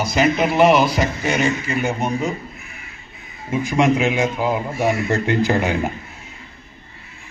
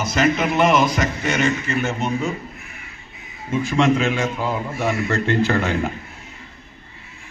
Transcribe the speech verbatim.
సెంటర్లో సెక్రటేరియట్కి వెళ్ళే ముందు ముఖ్యమంత్రి వెళ్ళే త్రోవలో దాన్ని పెట్టించాడు ఆయన.